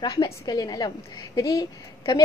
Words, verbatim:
Rahmat sekalian alam. Jadi kami